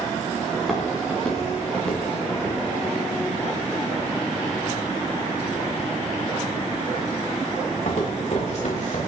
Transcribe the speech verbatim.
(no speech)